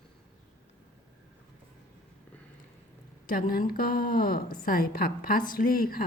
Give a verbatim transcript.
จากนั้นก็ใส่ผักพาสลีย์ค่ะ